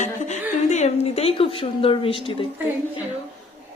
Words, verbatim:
তুমি তো এমনিতেই খুব সুন্দর মিষ্টি দেখতে।